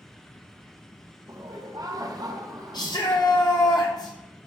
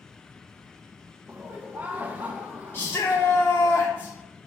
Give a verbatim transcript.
Start!